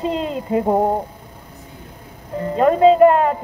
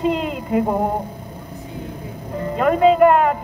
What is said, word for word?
되고 열매가